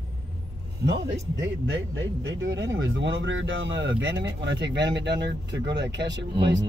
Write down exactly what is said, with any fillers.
No, they they they they, they do it anyways. The one over there down uh, Abandonment, when I take Abandonment down there to go to that cash saver place, mm-hmm.